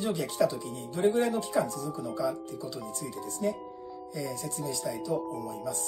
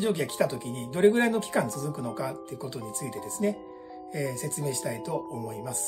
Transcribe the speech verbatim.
蒸気が来た時にどれぐらいの期間続くのかっていうことについてですね、えー、説明したいと思います。